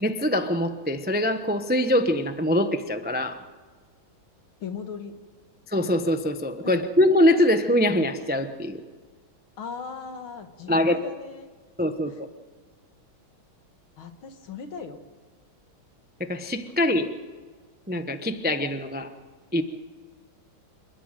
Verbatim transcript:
熱がこもって、それがこう水蒸気になって戻ってきちゃうから。出戻り。そうそうそうそうそう。これ自分の熱でふにゃふにゃしちゃうっていう。ああ、投げて。そうそうそう。私それだよ。だからしっかりなんか切ってあげるのがいい。